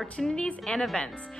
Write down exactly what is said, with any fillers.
opportunities and events.